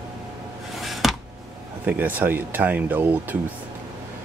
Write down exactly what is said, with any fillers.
I think that's how you timed the old tooth.